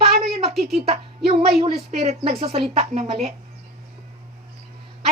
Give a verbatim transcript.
Paano yun makikita yung may Holy Spirit nagsasalita ng mali?